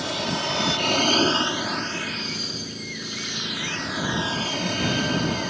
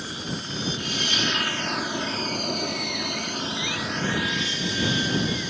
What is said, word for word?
(no speech)